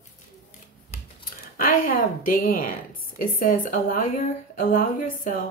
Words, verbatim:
I have dance. It says allow your allow yourself